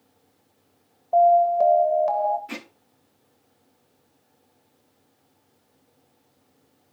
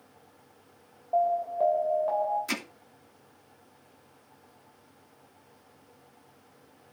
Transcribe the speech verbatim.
(no speech)